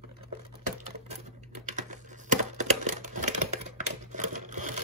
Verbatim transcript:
(no speech)